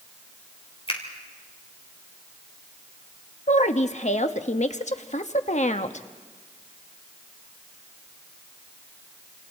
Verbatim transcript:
What are these hails that he makes such a fuss about?